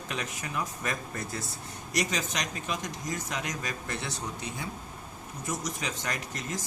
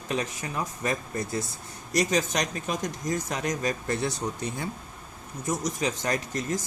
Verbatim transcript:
Collection of web pages. एक website में क्या होता है, ढेर सारे वेब पेजेस होते हैं जो उस वेबसाइट के लिए